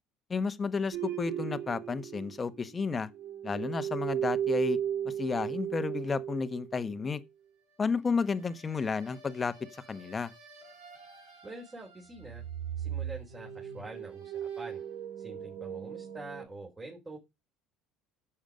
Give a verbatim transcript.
Eh, mas madalas ko po itong napapansin sa opisina, lalo na sa mga dati ay masiyahin pero bigla pong naging tahimik. Paano po magandang simulan ang paglapit sa kanila? Well, sa opisina, simulan sa casual na usapan. Simpleng pangungumusta o kwento